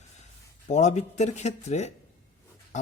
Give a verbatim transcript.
পরাবৃত্তের ক্ষেত্রে